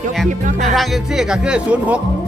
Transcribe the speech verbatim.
จบคลิปแล้วค่ะทางเอฟซีก็คือศูนย์หก